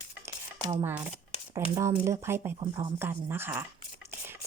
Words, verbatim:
เรามาแรนดอมเลือกไพ่ไปพร้อมๆกันนะคะ